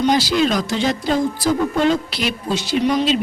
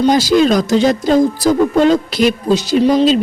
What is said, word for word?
মাসের রথযাত্রা উৎসব উপলক্ষে পশ্চিমবঙ্গের